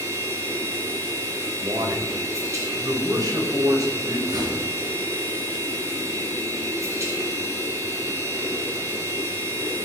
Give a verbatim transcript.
Why? The worshipers do.